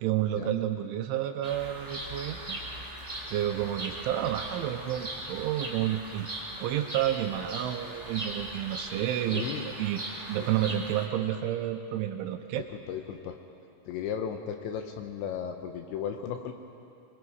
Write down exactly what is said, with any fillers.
Es un Ya. local de hamburguesa de acá del Providencia. Pero como que estaba malo, como, oh, como que el pollo estaba quemado, y como que no sé, Oye, y después no me sentí mal por dejar propina, perdón. ¿Qué? disculpa, disculpa. Te quería preguntar qué tal son las... Porque yo igual conozco el